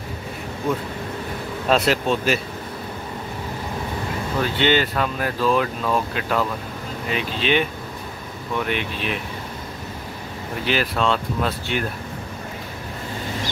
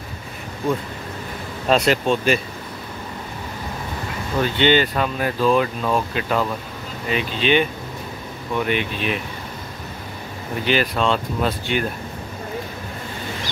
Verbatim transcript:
ऐसे पौधे, और ये सामने दो नॉक के टावर, एक ये और एक ये, और ये साथ मस्जिद है।